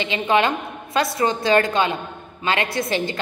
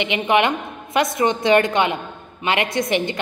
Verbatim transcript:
Second column, first row, third column. மறைச்சு செஞ்சு